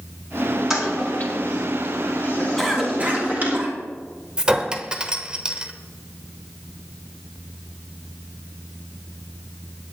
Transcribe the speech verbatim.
(no speech)